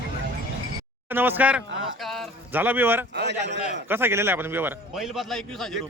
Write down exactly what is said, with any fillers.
नमस्कार. झाला व्यवहार? कसा गेलेला आहे आपण व्यवहार? बैल बदला एकवीस हजार.